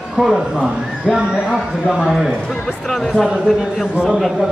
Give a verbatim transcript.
כל הזמן, גם לאט וגם מהר. הצד הזה בעצם גורם לגב